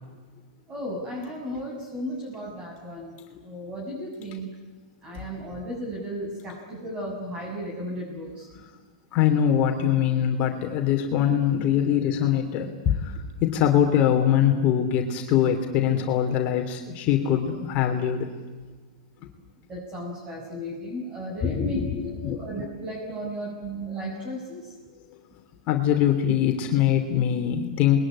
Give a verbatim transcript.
Oh, I have heard so much about that one. Oh, what did you think? I am always a little skeptical of highly recommended books. I know what you mean, but uh, this one really resonated. It's about a woman who gets to experience all the lives she could have lived. That sounds fascinating. Uh, did it make you uh, reflect on your life choices? Absolutely, it's made me think